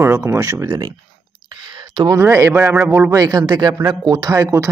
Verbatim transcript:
কোনো রকম অসুবিধা নেই। তো বন্ধুরা এবার আমরা বলবো এখান থেকে আপনারা কোথায় কোথায়